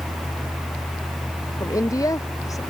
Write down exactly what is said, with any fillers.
from India.